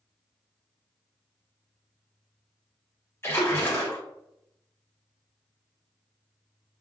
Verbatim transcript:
(no speech)